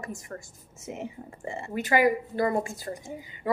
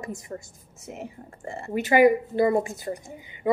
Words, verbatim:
piece first. See, like that. We try normal piece first.